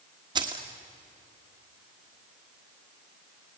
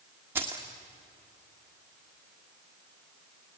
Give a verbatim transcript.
(no speech)